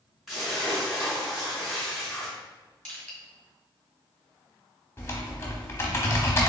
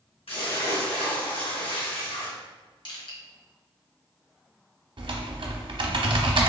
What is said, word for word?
(no speech)